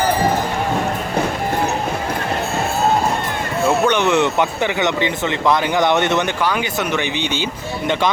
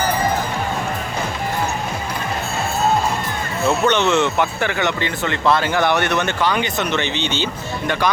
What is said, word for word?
எவ்வளவு பக்தர்கள் அப்படின்னு சொல்லி பாருங்கள். அதாவது இது வந்து காங்கேசந்துறை வீதி. இந்த